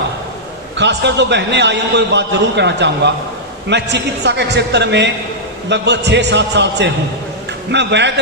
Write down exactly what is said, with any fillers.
खासकर जो बहनें आई उनको एक बात जरूर कहना चाहूँगा, मैं चिकित्सा के क्षेत्र में लगभग छः सात साल से हूँ। मैं वैद्य